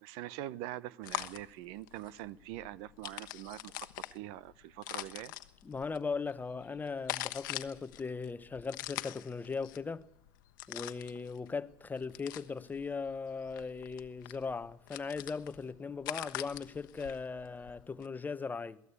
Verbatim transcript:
بس أنا شايف ده هدف من أهدافي. أنت مثلا في أهداف معينة في دماغك مخطط ليها في الفترة اللي جاية؟ ما هو انا بقول لك اهو، انا بحكم ان انا كنت شغال في شركه تكنولوجيه وكده، و- وكانت خلفيتي الدراسيه زراعه، فانا عايز اربط الاتنين ببعض واعمل شركه تكنولوجيه زراعيه.